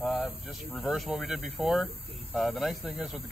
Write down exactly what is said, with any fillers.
Uh, just reverse what we did before. Uh, the nice thing is with the